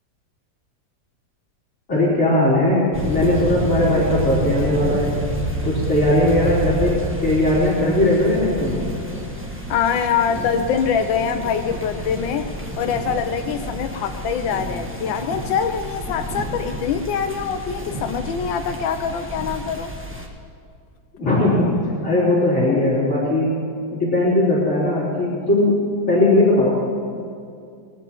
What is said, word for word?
अरे क्या हाल है। मैंने सुना तुम्हारे भाई का बर्थडे आने वाला है। कुछ तैयारियां वगैरह कर दी, तैयारियां कर भी रहे हो तुम? हाँ यार, दस दिन रह गए हैं भाई के बर्थडे में और ऐसा लग रहा है कि समय भागता ही जा रहा है। तैयारियां चल रही हैं साथ साथ, पर इतनी तैयारियां होती हैं कि समझ ही नहीं आता क्या करो क्या ना करो। अरे वो तो है ही है, बाकी डिपेंड भी करता है ना कि तुम पहले ये बताओ,